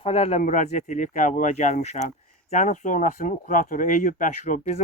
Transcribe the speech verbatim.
Dəfələrlə müraciət edib qəbula gəlmişəm. Cənub zonasının kuratoru Eyüp Bəşirov biz